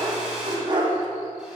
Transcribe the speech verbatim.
(no speech)